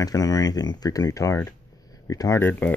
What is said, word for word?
for them or anything freaking retarded. Retarded, but